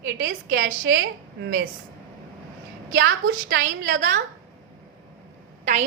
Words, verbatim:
It is cache miss. क्या कुछ time लगा?